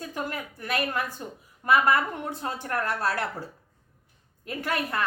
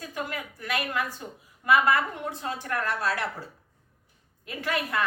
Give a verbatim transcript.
తొమ్మిది nine months మా బాబు మూడు సంవత్సరాల వాడు అప్పుడు ఇంట్లో